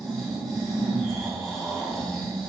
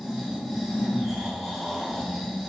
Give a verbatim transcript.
(no speech)